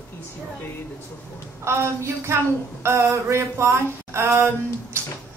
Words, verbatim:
Easy paid and so forth. Um, you can uh, reapply. Um,